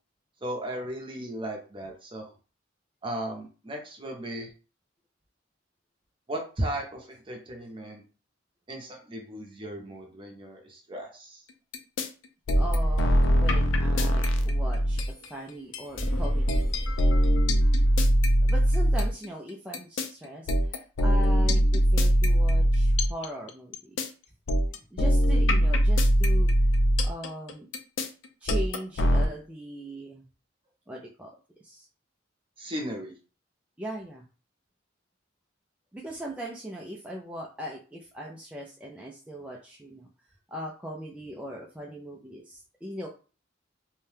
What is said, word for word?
So I really like that. So um, next will be, what type of entertainment instantly boosts your mood when you're stressed? Or when I watch a funny or comedy movie. But sometimes, you know, if I'm stressed, I prefer to watch horror movie. Just to, you know, just to um, change uh, the, what do you call this? Scenery. Yeah, yeah. Because sometimes, you know, if I wa- I, if I'm stressed and I still watch, you know, uh, comedy or funny movies, you know,